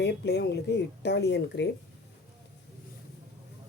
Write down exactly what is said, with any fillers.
கிரேப்லேயே உங்களுக்கு Italian grape